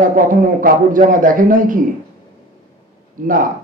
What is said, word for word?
কখনো কাপড় জামা দেখে নাই কি? না।